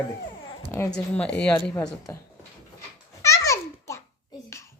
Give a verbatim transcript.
এই যে এই আর হেফাজতটা